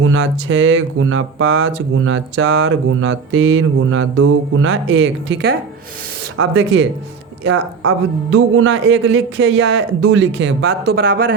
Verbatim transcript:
गुना छः, गुना पाँच, गुना चार, गुना तीन, गुना दो, गुना एक। ठीक है, अब देखिए अब दो गुना एक लिखे या दो लिखे, बात तो बराबर है।